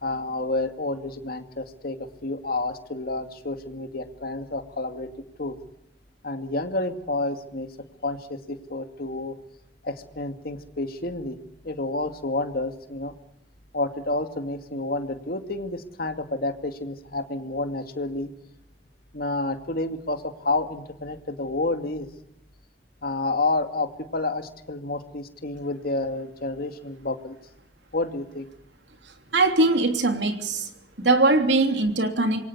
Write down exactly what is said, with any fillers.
uh, where old regiments take a few hours to learn social media trends or collaborative tools. And younger employees make a conscious effort to explain things patiently. It also wonders, you know, what it also makes me wonder, do you think this kind of adaptation is happening more naturally uh, today because of how interconnected the world is? Uh, or, or people are still mostly staying with their generational bubbles? What do you think? I think it's a mix. The world being interconnected